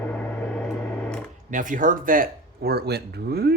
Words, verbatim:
Now, if you heard that where it went,